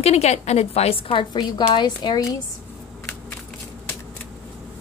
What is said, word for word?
I'm gonna get an advice card for you guys, Aries.